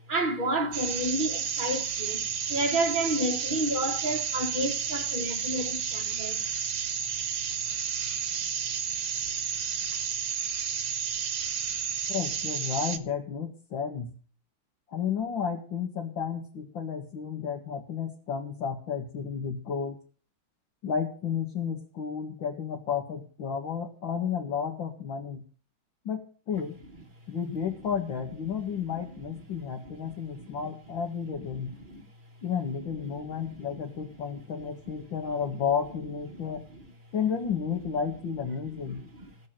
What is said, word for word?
and what genuinely excites you rather than measuring yourself against some imaginary standard. Yes, you're right. That makes sense. And you know, I think sometimes people assume that happiness comes after achieving big goals, like finishing school, getting a perfect job, or earning a lot of money. But if we wait for that, you know, we might miss the happiness in small everyday things. Even little moments like a good conversation or a walk in nature can really make life feel amazing.